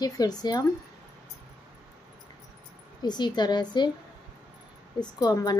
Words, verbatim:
कि फिर से हम इसी तरह से इसको हम बना